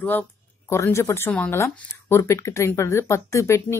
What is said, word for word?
ரூபா குறைஞ்சபட்சம் வாங்கலாம் ஒரு பெட்க்கு ட்ரெயின் பண்ணுறது. பத்து பெட்